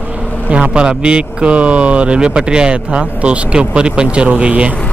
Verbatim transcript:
यहाँ पर अभी एक रेलवे पटरी आया था तो उसके ऊपर ही पंचर हो गई है।